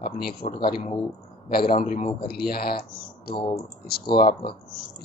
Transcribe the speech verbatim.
आपने एक फ़ोटो का रिमूव बैकग्राउंड रिमूव कर लिया है। तो इसको आप